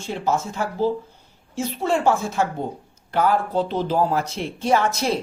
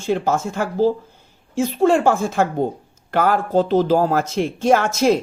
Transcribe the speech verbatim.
মানুষের পাশে থাকবো, স্কুলের পাশে থাকবো। কার কত দম আছে, কে আছে